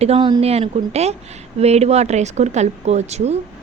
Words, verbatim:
గట్టిగా ఉంది అనుకుంటే వేడి వాటర్ వేసుకొని కలుపుకోవచ్చు.